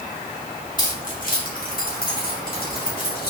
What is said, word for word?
(no speech)